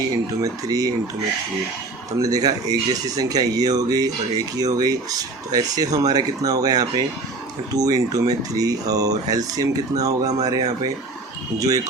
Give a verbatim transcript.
into में three into में three, तो हमने देखा एक जैसी संख्या ये हो गई और एक ही हो गई, तो एच सी एफ हमारा कितना होगा यहाँ पे टू इंटू में थ्री, और एल सी एम कितना होगा हमारे यहाँ पे, जो एक